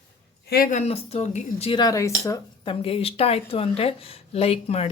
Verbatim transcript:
ಹೇಗನ್ನಿಸ್ತು jeera rice? ತಮಗೆ ಇಷ್ಟ ಆಯಿತು ಅಂದರೆ ಲೈಕ್ ಮಾಡಿ.